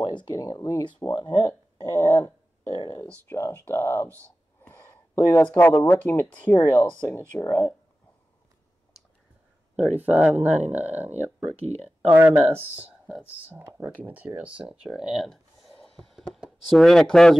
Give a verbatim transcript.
always getting at least one hit. And there it is, Josh Dobbs. I believe that's called the rookie material signature, right? thirty-five ninety-nine. Yep, rookie R M S. That's rookie material signature. And Serena, close your